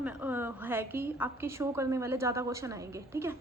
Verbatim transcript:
है कि आपके शो करने वाले ज़्यादा क्वेश्चन आएंगे, ठीक है।